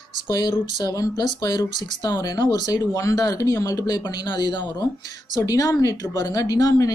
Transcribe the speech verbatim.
Square root seven plus square root six தான் வரும். ஏன்னா ஒரு சைடு ஒன் தான் இருக்குது, நீங்கள் மல்டிப்ளை பண்ணிங்கன்னா அதே தான் வரும். ஸோ டினாமினேட்டர் பாருங்கள், டினாமினேட்டர்